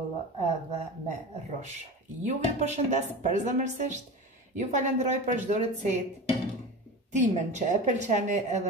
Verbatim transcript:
edhe me rrush. Juve përshëndes përzemërsisht, ju falenderoj për çdo recetë timen që e pëlqeni edhe